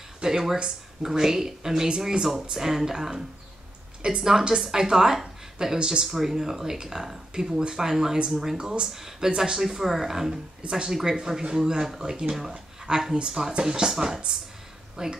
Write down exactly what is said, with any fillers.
but it works great, amazing results. And um, it's not just, I thought that it was just for, you know, like uh, people with fine lines and wrinkles, but it's actually for, um, it's actually great for people who have, like, you know, acne spots, age spots, like